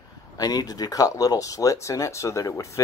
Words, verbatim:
I needed to cut little slits in it so that it would fit